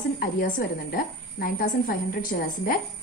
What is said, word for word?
Arrears വരുന്നുണ്ട്. Nine thousand five hundred ഷെയർസിന്റെ